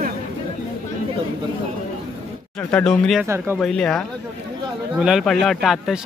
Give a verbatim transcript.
डोंगरिया सारखा बैल हा गुलाल पडला वाटतं आता